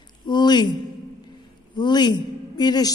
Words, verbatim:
Li, li. Birleştir.